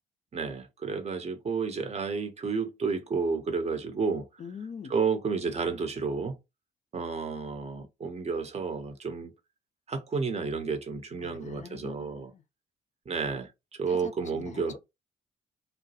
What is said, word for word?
네. 그래 가지고 이제 아이 교육도 있고 그래 가지고 음. 쪼끔 이제 다른 도시로 어 옮겨서 좀 학군이나 이런 게 좀 중요한 것 아. 같아서 네 쪼끔 옮겨 하셨잖아요.